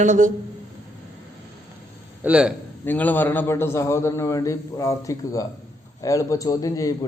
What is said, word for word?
അല്ലേ? നിങ്ങൾ മരണപ്പെട്ട സഹോദരന് വേണ്ടി പ്രാർത്ഥിക്കുക. അയാളിപ്പോൾ ചോദ്യം ചെയ്യപ്പെടും.